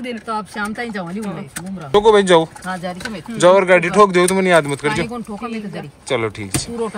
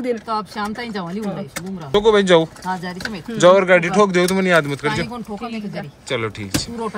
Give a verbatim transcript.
दिन तो अब शाम तक जाओ भाई जाओ जाओ और गाड़ी ठोक दो तुम याद मत कर चलो ठीक है।